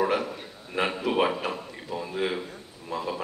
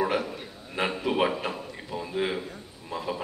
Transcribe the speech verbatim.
நட்பு வட்டம் இப்போ வந்து மகா